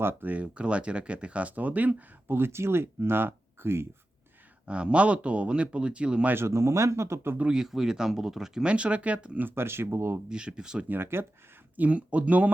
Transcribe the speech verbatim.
крилаті ракети Х сто один полетіли на Київ. Мало того, вони полетіли майже одномоментно, тобто в другій хвилі там було трошки менше ракет, в першій було більше півсотні ракет. І одномоментно